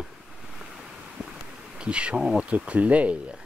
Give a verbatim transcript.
qui chante clair.